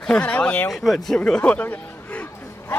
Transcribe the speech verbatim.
Bao nhiêu? Mình chịu người luôn.